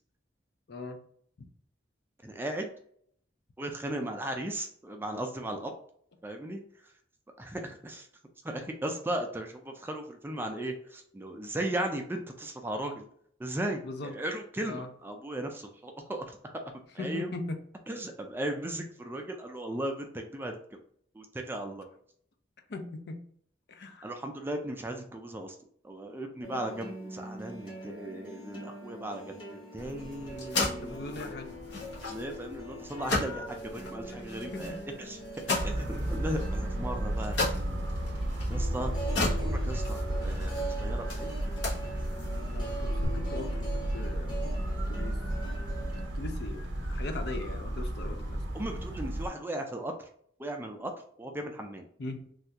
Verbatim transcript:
اه. كان قاعد ويتخانق مع العريس، مع قصدي مع الاب، فاهمني؟ يا اسطى انت مش، هم بيتخانقوا في الفيلم عن ايه؟ انه ازاي يعني بنت تصرف على راجل؟ ازاي؟ بالظبط. قالوا كلمه اه. ابويا نفس الحوار. قام قايم، قام قايم مسك في الراجل قال له والله بنتك دي ما هتتجوز، واتكل على الله. قال له الحمد لله ابني مش عايز يتجوزها اصلا، هو ابني بقى على جنب زعلان، متضايق- اخويا بقى على جنب متضايق. طب بيقول ايه يا حاج؟ ليه؟ فاهمني اللي هو صلى على النبي يا حاج، الراجل ما قالش حاجه غريبه يعني. لا، في مره بقى يا اسطى، عمرك يا اسطى آه، صغيره في ايه؟ لسه ايه؟ حاجات عادية يعني، ما كانش طيارات بس. امي بتقول ان في واحد وقع في القطر، وقع من القطر وهو بيعمل حمام. مم.